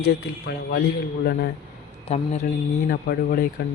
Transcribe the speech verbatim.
நெஞ்சத்தில் பல வழிகள் உள்ளன. தமிழர்களின் ஈன படுகொலை கண்டு